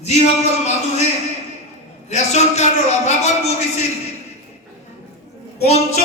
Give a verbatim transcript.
যিসকল মানুহে ৰেচন কাৰ্ডৰ অভাৱত ভুগিছিল পঞ্চ